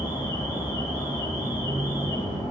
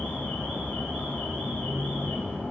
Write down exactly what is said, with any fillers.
(no speech)